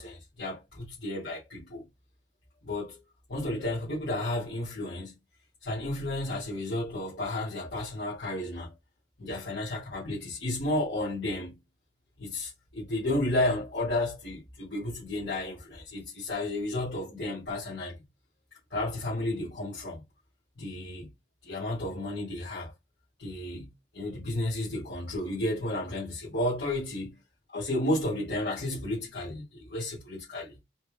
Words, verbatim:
sense. They are put there by people. But most of the time, for people that have influence, it's an influence as a result of perhaps their personal charisma, their financial capabilities. It's more on them. It's if they don't rely on others to, to be able to gain that influence. It's, it's as a result of them personally. Perhaps the family they come from, the the amount of money they have, the you know the businesses they control. You get what I'm trying to say. But authority, I'll say most of the time, at least politically, let's say politically,